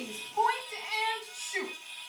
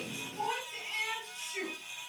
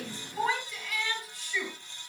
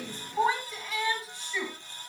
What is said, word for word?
Point and shoot.